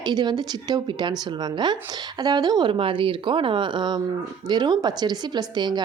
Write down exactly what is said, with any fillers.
இது வந்து சிட்டவு பிட்டான்னு சொல்லுவாங்க. அதாவது ஒரு மாதிரி இருக்கும். நான் வெறும் பச்சரிசி ப்ளஸ் தேங்காய்